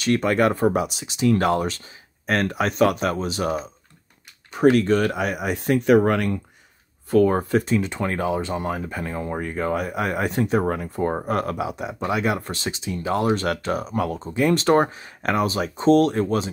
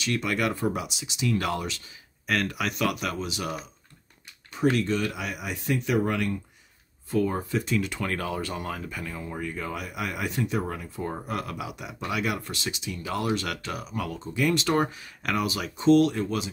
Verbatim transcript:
cheap. I got it for about sixteen dollars, and I thought that was uh, pretty good. I, I think they're running for fifteen to twenty dollars online, depending on where you go. I, I, I think they're running for uh, about that. But I got it for sixteen dollars at uh, my local game store, and I was like, cool. It wasn't